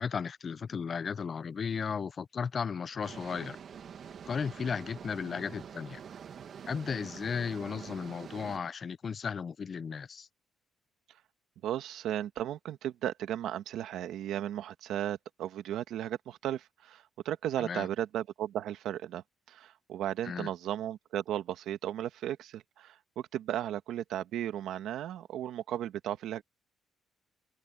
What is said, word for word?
سمعت عن اختلافات اللهجات العربية وفكرت أعمل مشروع صغير قارن فيه لهجتنا باللهجات التانية. أبدأ إزاي وأنظم الموضوع عشان يكون سهل ومفيد للناس؟ بُص، أنت ممكن تبدأ تجمّع أمثلة حقيقية من محادثات أو فيديوهات للهجات مختلفة، وتركّز على تمام. تعبيرات بقى بتوضح الفرق ده، وبعدين مم. تنظّمهم في جدول بسيط أو ملف Excel، واكتب بقى على كل تعبير ومعناه والمقابل بتاعه في اللهجة.